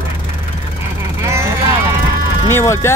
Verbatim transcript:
Ni voltea.